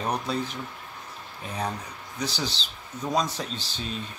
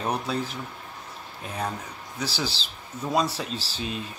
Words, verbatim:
diode laser, and this is the ones that you see